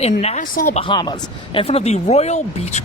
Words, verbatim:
in Nassau, Bahamas, in front of the Royal Beach